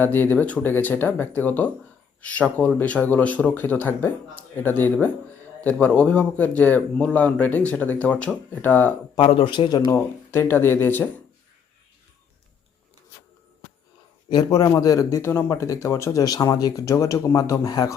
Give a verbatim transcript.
দিয়ে দেবে, ছুটে গেছে এটা। ব্যক্তিগত সকল বিষয়গুলো সুরক্ষিত থাকবে, এটা দিয়ে দেবে। এরপর অভিভাবকের যে মূল্যায়ন রেটিং সেটা দেখতে পাচ্ছ, এটা পারদর্শীর জন্য তিনটা দিয়ে দিয়েছে। এরপরে আমাদের দ্বিতীয় নম্বরটি দেখতে পাচ্ছ যে সামাজিক যোগাযোগ মাধ্যম হ্যাক